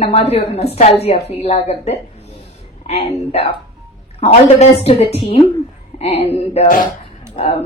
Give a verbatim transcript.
இந்த மாதிரி ஒரு நொஸ்டால்ஜியா ஃபீல் ஆகுது. And all the best to the team. And